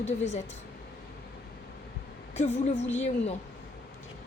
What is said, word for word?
vous devez être, que vous le vouliez ou non.